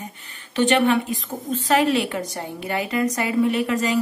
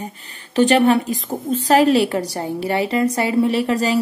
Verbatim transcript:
तो जब हम इसको उस साइड लेकर जाएंगे, राइट हैंड साइड में लेकर जाएंगे